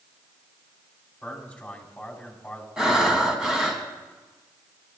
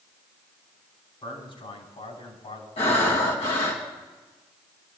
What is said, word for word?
Byrne was drawing farther and farther from the shore.